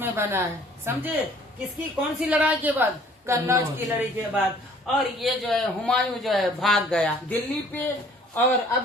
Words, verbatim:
में बना है, समझे? किसकी कौन सी लड़ाई के बाद? कन्नौज की लड़ाई के बाद। और ये जो है हुमायूं जो है भाग गया दिल्ली पे। और अब